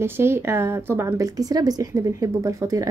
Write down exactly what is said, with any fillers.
شيء آه طبعا بالكسرة، بس احنا بنحبه بالفطير